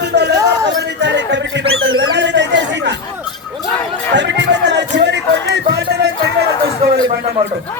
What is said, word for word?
committee పెద్దలు వెళ్ళాలి దయచేసి కమిటీ పెద్దల చివరి కొన్ని పాటలు చూసుకోవాలి బండ మాట